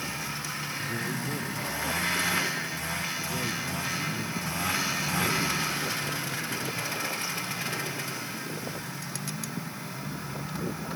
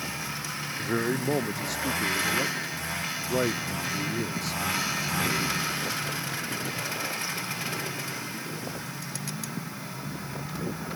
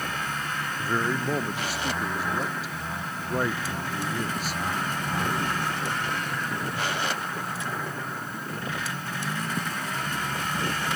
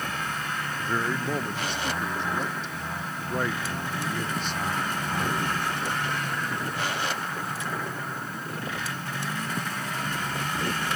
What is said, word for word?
The very moment the speaker was right in the ears.